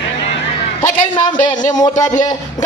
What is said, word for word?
Haka ina mbe ni mota bie